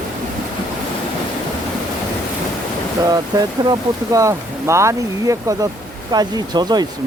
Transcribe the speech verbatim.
자, 테트라포트가 많이 위에까지 젖어 있습니다.